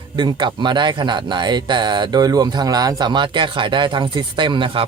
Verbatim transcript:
ดึงกลับมาได้ขนาดไหนแต่โดยรวมทางร้านสามารถแก้ไขได้ทั้งซิสเต็มนะครับ